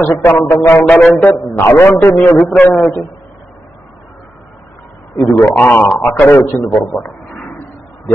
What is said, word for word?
శక్తివంతంగా ఉండాలి అంటే నాలో అంటే మీ అభిప్రాయం ఏమిటి? ఇదిగో అక్కడే వచ్చింది పొరపాటు.